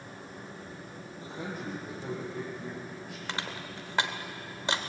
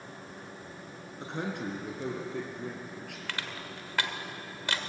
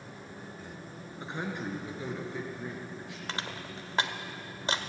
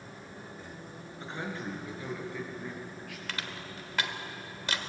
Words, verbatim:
A country without a picnic should